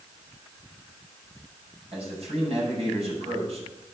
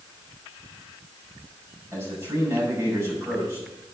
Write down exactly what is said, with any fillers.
As the three navigators approached,